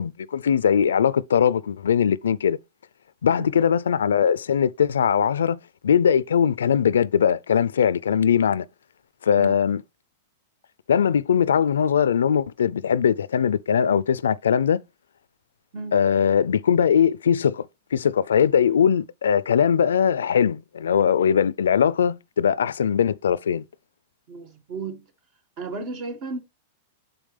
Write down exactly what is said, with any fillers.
بيكون في زي علاقه ترابط ما بين الاتنين كده. بعد كده مثلا على سن التسعة أو عشرة بيبدأ يكون كلام بجد بقى، كلام فعلي، كلام ليه معنى. فلما بيكون متعود من هو صغير إن أمه بت- بتحب تهتم بالكلام أو تسمع الكلام ده، مم. آه بيكون بقى إيه، في ثقة في ثقة فيبدأ يقول آه كلام بقى حلو، يعني هو ويبقى العلاقة تبقى أحسن من بين الطرفين. مظبوط. انا برضو شايفة